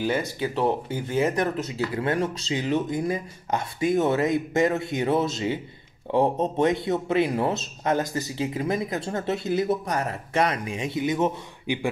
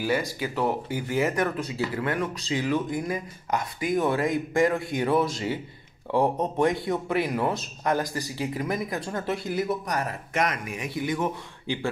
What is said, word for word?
και το ιδιαίτερο του συγκεκριμένου ξύλου είναι αυτή η ωραία υπέροχη ρόζη όπου έχει ο πρίνος, αλλά στη συγκεκριμένη κατζούνα το έχει λίγο παρακάνει, έχει λίγο υπερ